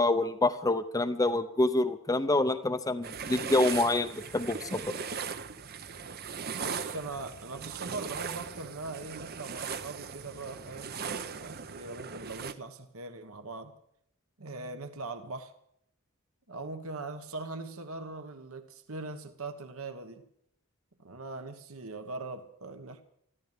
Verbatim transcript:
والبحر والكلام ده والجزر والكلام ده، ولا انت مثلا ليك جو معين بتحبه في السفر؟ بص انا انا في السفر بحب اكتر ان انا ايه نطلع مع اصحابي كده بقى فاهم، لو نطلع سفاري مع بعض، آه نطلع على البحر، او ممكن انا الصراحه نفسي اجرب الاكسبيرينس بتاعت الغابه دي. انا نفسي اجرب ان احنا